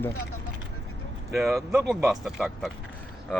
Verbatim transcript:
Да. Ну, блокбастер, так, так.